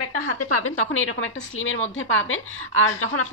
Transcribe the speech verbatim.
একটা হাতে পাবেন তখন এরকম একটা স্লিমের মধ্যে পাবেন। আর যখন আপনি